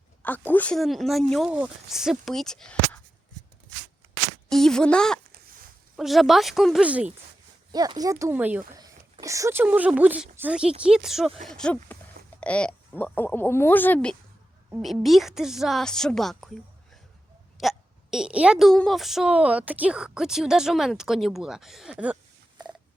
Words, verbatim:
а Куся на нього сипить. І вона жабавчиком біжить. Я, я думаю, що це може бути за такий кіт, що, що е, може бі, бігти за собакою. Я, я думав, що таких котів навіть у мене такого не було.